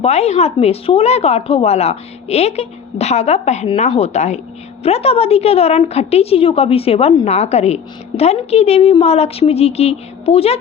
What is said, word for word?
बाएं हाथ में सोलह गांठों वाला एक धागा पहनना होता है। व्रत अवधि के दौरान खट्टी चीजों का भी सेवन ना करें। धन की देवी माँ लक्ष्मी जी की पूजा